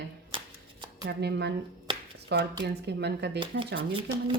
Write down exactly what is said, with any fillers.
मैं अपने मन स्कॉर्पियंस के मन का देखना चाहूँगी, उनके मन में